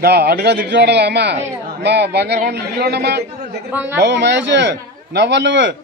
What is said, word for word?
అటుగా తిట్టి చూడాలా అమ్మా మా బంగారు కొండలు తిట్టి చూడమ్మా బాబు మహేష్ నవ్వాలి నువ్వు